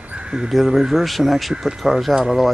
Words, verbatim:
You could do the reverse and actually put cars out, although I